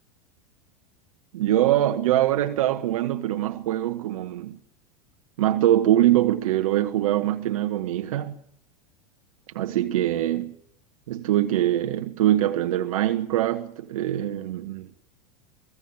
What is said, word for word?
Yo, yo ahora he estado jugando, pero más juegos como más todo público, porque lo he jugado más que nada con mi hija. Así que estuve que, tuve que aprender Minecraft. eh,